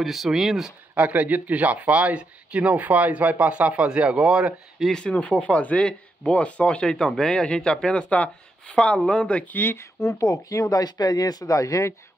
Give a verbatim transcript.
de suínos, acredito que já faz, que não faz vai passar a fazer agora, e se não for fazer, boa sorte aí também. A gente apenas está falando aqui um pouquinho da experiência da gente,